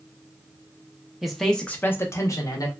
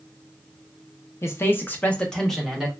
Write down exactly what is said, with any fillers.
His face expressed attention and